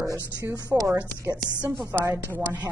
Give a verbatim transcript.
two fourths gets simplified to one half.